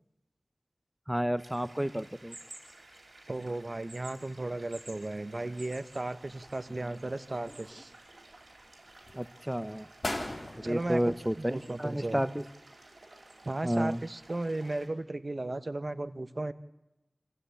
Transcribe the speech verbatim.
हाँ यार, सांप को ही करते थे। ओहो भाई, यहाँ तुम थोड़ा गलत हो गए भाई। ये है स्टार फिश, इसका असली आंसर है स्टार फिश। अच्छा। ये चलो मैं तो कुछ सोचा ही पूछता हूँ नहीं था, तुमसे। स्टारफिश। हाँ स्टार हाँ। फिश तो ये मेरे को भी ट्रिकी लगा। चलो मैं एक और पूछता हूँ।